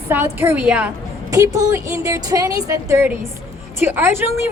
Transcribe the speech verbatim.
South Korea, people in their twenties and thirties, to urgently